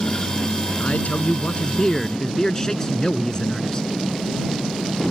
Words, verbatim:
I tell you what, his beard. His beard shakes no, he is an artist.